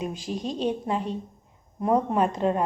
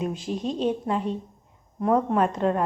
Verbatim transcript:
दिवशीही येत नाही. मग मात्र